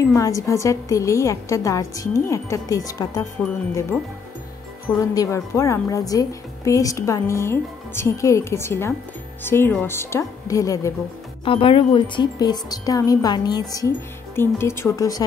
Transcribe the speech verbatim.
মাছ ভাজার তেলেই একটা দারচিনি একটা তেজপাতা ফোড়ন দেব। ফোড়ন দেওয়ার পর আমরা যে পেস্ট বানিয়ে ছেঁকে রেখেছিলাম সেই রসটা ঢেলে দেব। আবারও বলছি, পেস্টটা আমি বানিয়েছি তিনটে ছোট সাইজ